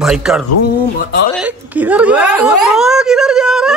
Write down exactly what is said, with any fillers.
भाई का रूम। अरे किधर जा रहा है, किधर जा रहा है?